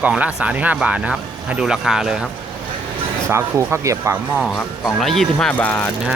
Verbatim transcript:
กล่องละสามสิบห้าบาทนะครับให้ดูราคาเลยครับสาคูข้าวเกรี๊ยวปากหม้อครับกล่องละยี่สิบห้าบาทนะฮะ